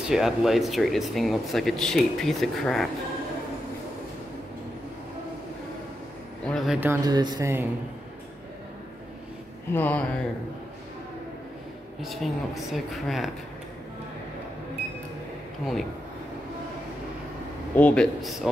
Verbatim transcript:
To Adelaide Street, this thing looks like a cheap piece of crap. What have they done to this thing? No. This thing looks so crap. Holy orbits.